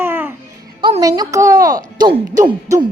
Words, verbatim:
Oh, menu ko. Dum, dum, dum.